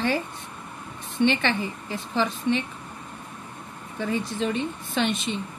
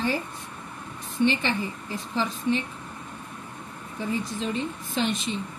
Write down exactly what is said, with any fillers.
आहे स्नेक आहे, S for snake. तर ह्याची जोडी संशी.